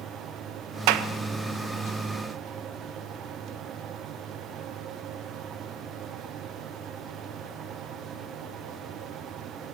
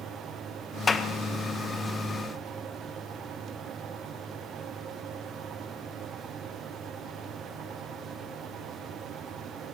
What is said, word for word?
(no speech)